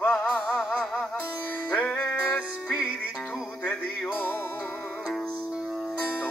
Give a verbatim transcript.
Espíritu de Dios.